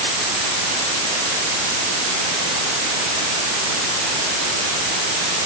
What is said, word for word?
(no speech)